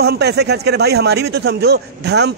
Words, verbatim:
हम पैसे खर्च करें भाई, हमारी भी तो समझो। धाम